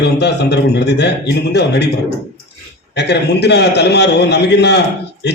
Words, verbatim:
ಸಂದರ್ಭ ನಡೆದಿದೆ. ಇನ್ನು ಮುಂದೆ ಅವ್ರು ನಡೀಬಾರ್ದು. ಯಾಕಂದ್ರೆ ಮುಂದಿನ ತಲೆಮಾರು ನಮಗಿನ್ನ